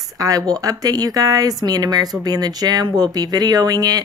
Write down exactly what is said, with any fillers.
I will update you guys. Me and Damaris will be in the gym. We'll be videoing it.